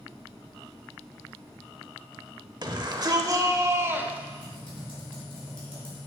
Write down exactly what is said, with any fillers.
Two more!